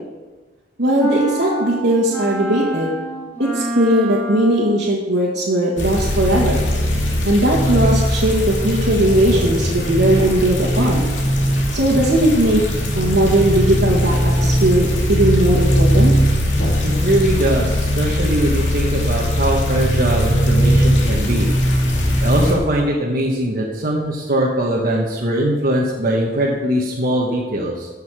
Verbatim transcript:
While the exact details are debated, it's clear that many ancient works were lost forever, and that loss shaped the future generations would learn and build upon. So doesn't it make uh, modern digital backups feel even more important? It really does, especially when you think about how fragile information can be. I also find it amazing that some historical events were influenced by incredibly small details.